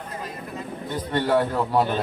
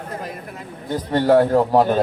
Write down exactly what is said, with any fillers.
বিসমিল্লাহির রহমানির রহিম।